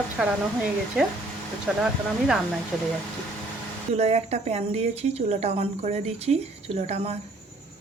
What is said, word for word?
ছাড়ানো হয়ে গেছে। তো চলো এখন আমি রান্নায় চলে যাচ্ছি। চুলোয় একটা প্যান দিয়েছি, চুলোটা অন করে দিচ্ছি। চুলোটা আমার